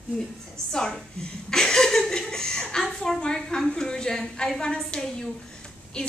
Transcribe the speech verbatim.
sorry. And for my conclusion, I want to say you is